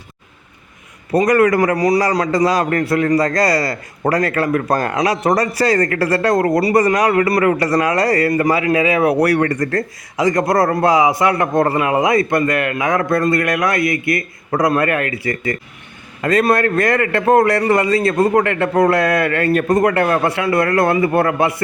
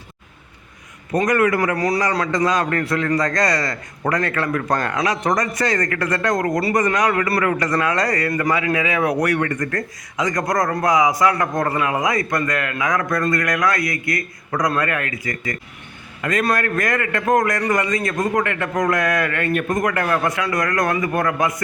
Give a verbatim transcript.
பொங்கல் விடுமுறை மூணு நாள் மட்டும்தான் அப்படின்னு சொல்லியிருந்தாக்க உடனே கிளம்பியிருப்பாங்க. ஆனால் தொடர்ச்சியாக இது கிட்டத்தட்ட ஒரு ஒன்பது நாள் விடுமுறை விட்டதுனால இந்த மாதிரி நிறைய ஓய்வு எடுத்துகிட்டு அதுக்கப்புறம் ரொம்ப அசால்ட்டாக போகிறதுனால தான் இப்போ இந்த நகர பேருந்துகளெல்லாம் இயக்கி விடுற மாதிரி ஆயிடுச்சு. அதே மாதிரி வேறு டெப்போவிலேருந்து வந்து இங்கே புதுக்கோட்டை டெப்போவில் இங்கே புதுக்கோட்டை பஸ் ஸ்டாண்டு வரையிலும் வந்து போகிற பஸ்